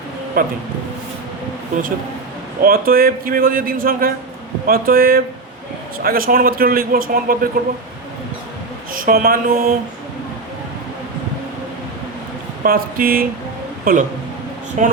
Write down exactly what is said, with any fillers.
পাতি বুঝেছো? অতএব কী বের করছে তিন সংখ্যা, অতএব আগে সমানুপাত কীভাবে লিখবো, সমানুপাত বের করবো, সমানুপাতটি হলো